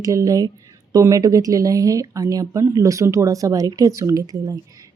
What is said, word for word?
घेतलेलं आहे, टोमॅटो घेतलेला आहे आणि आपण लसूण थोडासा बारीक ठेचून घेतलेला आहे.